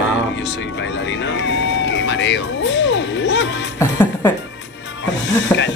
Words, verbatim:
Ah. Yo soy bailarina. ¡Qué mareo! Uh.